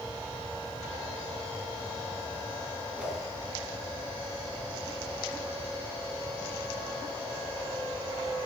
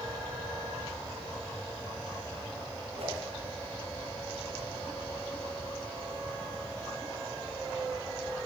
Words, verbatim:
(no speech)